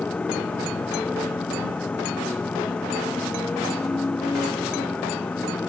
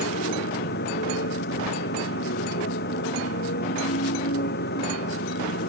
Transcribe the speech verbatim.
(no speech)